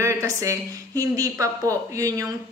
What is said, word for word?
Kasi hindi pa po yun yung